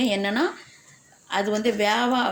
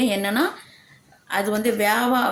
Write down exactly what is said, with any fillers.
என்னன்னா அது வந்து வேவா